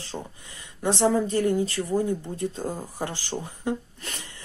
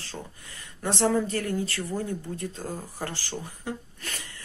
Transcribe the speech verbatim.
хорошо. На самом деле ничего не будет хорошо.